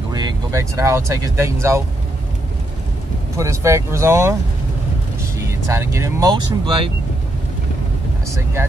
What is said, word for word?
Go ahead and go back to the house, take his Dayton's out, put his factors on. Shit, time to get in motion, baby. I say, God.